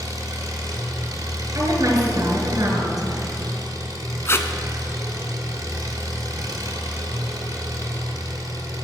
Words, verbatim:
Alle Meister Nachmittag.